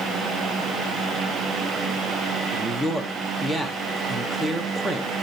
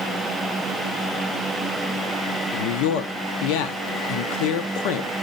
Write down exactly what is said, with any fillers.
New York, yeah, in clear print.